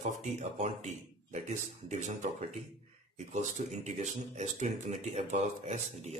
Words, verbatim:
of t upon t, that is division property, equals to integration s to infinity f bar of s ds.